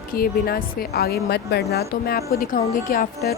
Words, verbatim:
किए बिना इससे आगे मत बढ़ना। तो मैं आपको दिखाऊंगी कि आफ्टर